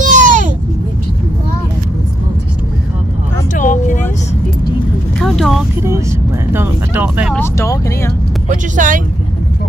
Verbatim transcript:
How dark it is. How dark it is. Well, not that dark there, but it's dark in here. What'd you say?